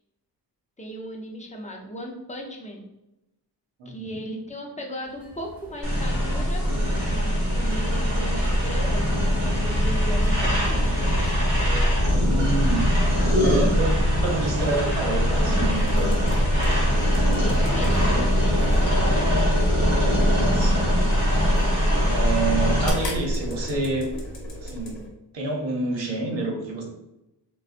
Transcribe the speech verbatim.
Tem um anime chamado One Punch Man, que Uhum. ele tem uma pegada um pouco mais madura, mas também é uma Quando descreve, cara, assim, é, além desse, você assim, tem algum gênero que você